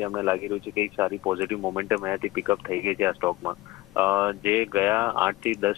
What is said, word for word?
અમને લાગી રહ્યું છે કે એક સારી પોઝિટિવ મોમેન્ટમ અહીંયાથી પિકઅપ થઈ ગઈ છે આ સ્ટોકમાં, જે ગયા આઠ થી દસ